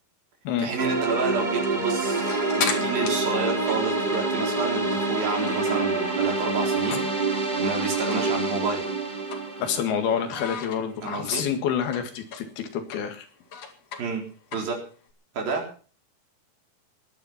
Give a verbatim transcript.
في إمم. حين إن أنت بقى لو جيت تبُص للجيل الصغير خالص دلوقتي مثلًا اللي أخويا عنده مثلًا تلات، أربع سنين ما بيستغناش عن الموبايل. نفس الموضوع ولاد خالتي برضه عظيم. حافظين كل حاجة في تيك في التيك توك يا أخي. إمم، بالضبط. فده